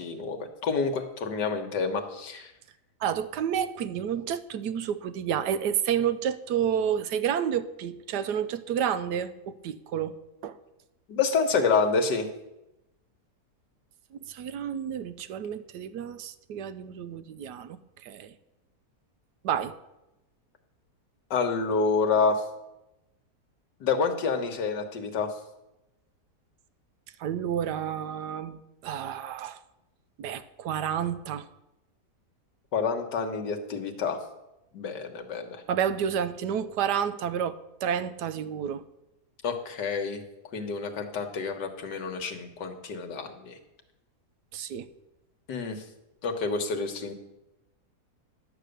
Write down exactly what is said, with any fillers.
nuove. Comunque, torniamo in tema. Allora, tocca a me, quindi un oggetto di uso quotidiano. E, e sei un oggetto, sei grande o piccolo? Cioè, sei un oggetto grande o piccolo? Abbastanza grande, sì. Abbastanza grande, principalmente di plastica, di uso quotidiano, ok. Vai. Allora, da quanti anni sei in attività? Allora, ah, beh, quaranta. quaranta anni di attività. Bene, bene. Vabbè, oddio, senti, non quaranta, però trenta sicuro. Ok, quindi una cantante che avrà più o meno una cinquantina d'anni. Sì. Mm, ok, questo è restringo.